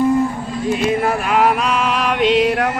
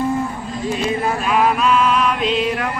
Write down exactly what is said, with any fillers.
दीनदाना Viram